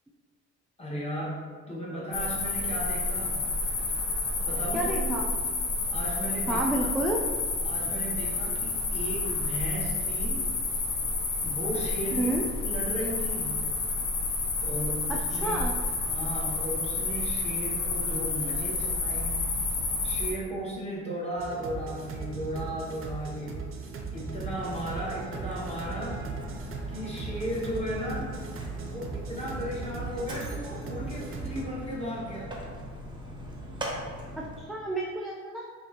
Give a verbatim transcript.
अरे यार, तुम्हें पता है आज मैंने क्या देखा? क्या बताऊं? देखा? आज मैंने हाँ देखा बिल्कुल। आज मैंने देखा कि एक भैंस थी, वो शेरनी हम्म। लड़ रही थी। और अच्छा। उसने हाँ और उसने शेर को जो मजे चखाए हैं। शेर को उसने दौड़ा दौड़ा के दौड़ा दौड़ा के इतना मारा इतना मारा कि शेर जो है ना, वो इतना परेशान हो गया कि वो उड़ के तितली बन के भाग गया। अच्छा, मेरे को लगा